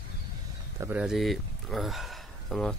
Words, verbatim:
तापर आज